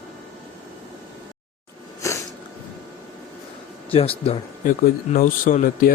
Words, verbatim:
જસદણ એક નવસો ને તેર